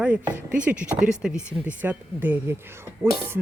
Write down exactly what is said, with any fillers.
тисяча чотириста вісімдесят дев'ять. Ось